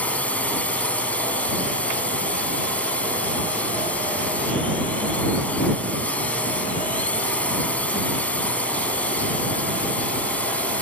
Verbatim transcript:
(no speech)